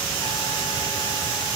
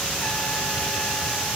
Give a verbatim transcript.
(no speech)